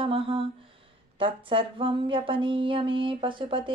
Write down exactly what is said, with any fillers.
तत्सर्वं व्यपनीय मे पशुपते